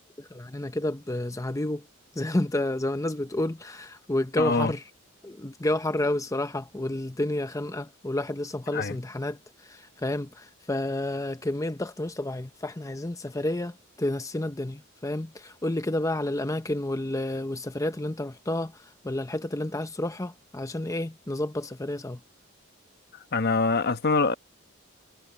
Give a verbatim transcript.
دخل علينا كده بزعابيبه زي ما انت زي ما الناس بتقول. والجو اه. حر. الجو حر قوي الصراحة، والدنيا خانقة، والواحد لسه مخلص ايوه. امتحانات. فاهم؟ فكمية ضغط مش طبيعية، فاحنا عايزين سفرية تنسينا الدنيا. فاهم؟ قول لي كده بقى على الأماكن وال... والسفريات اللي انت رحتها، ولا الحتت اللي انت عايز تروحها، عشان ايه نظبط سفرية سوا. انا اصلا